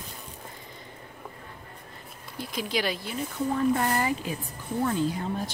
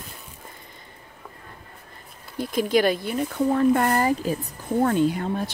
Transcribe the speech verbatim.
You can get a unicorn bag. It's corny how much